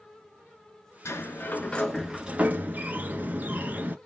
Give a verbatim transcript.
(no speech)